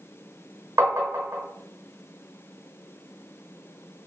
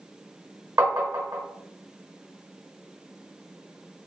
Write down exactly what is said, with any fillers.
(no speech)